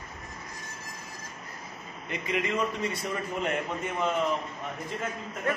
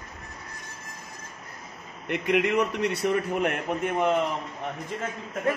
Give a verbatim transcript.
एक क्रेडिटवर तुम्ही रिसिव्हर ठेवलाय पण ते ह्याचे काय